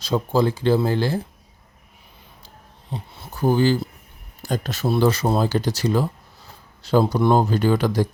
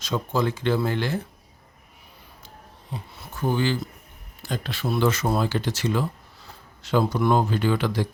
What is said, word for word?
সব কলিগরা মিলে খুবই একটা সুন্দর সময় কেটেছিল। সম্পূর্ণ ভিডিওটা দেখ